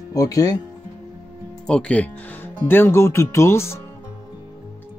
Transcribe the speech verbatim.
Okay. Okay. Then go to Tools.